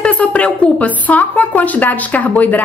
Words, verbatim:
A pessoa preocupa só com a quantidade de carboidrato